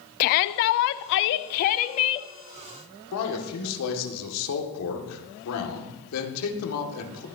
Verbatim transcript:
Ten dollars? Are you kidding me? Fry a few slices of salt pork brown, then take them up and put